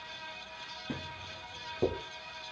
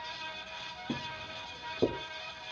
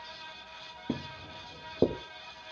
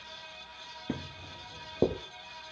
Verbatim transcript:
(no speech)